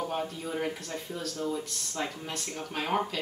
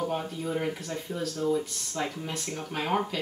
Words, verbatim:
about deodorant because I feel as though it's like messing up my armpit.